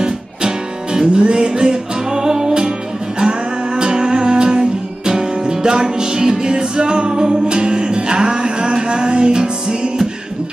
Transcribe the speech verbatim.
Lately all I the darkness she is all I see.